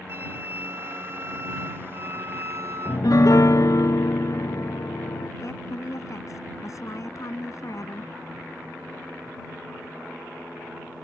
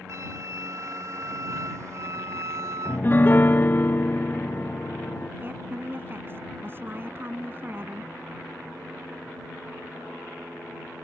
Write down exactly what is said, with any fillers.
Yet many effects must lie upon me forever.